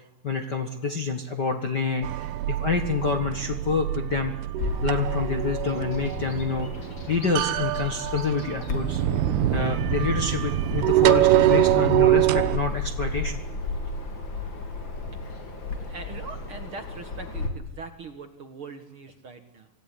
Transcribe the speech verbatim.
when it comes to decisions about the land. If anything, government should work with them, learn from their wisdom, and make them, you know, leaders in cons- conservative efforts. Uh, their leadership with, with the forest is based on, you know, respect, not exploitation. And you know, and that respect is exactly what the world needs right now.